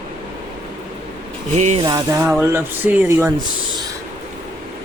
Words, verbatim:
हे Radha Vallabh Shri Harivansh.